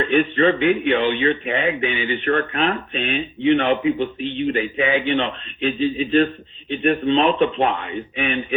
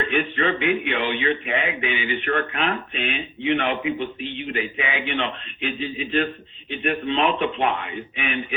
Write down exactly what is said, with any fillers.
it's your video, you're tagged in it, it's your content, you know, people see you, they tag, you know, it, it, it just, it just multiplies. And